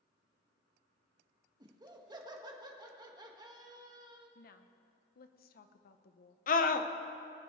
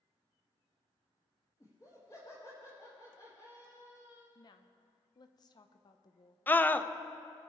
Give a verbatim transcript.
Now, let's talk about the wolf. Ah!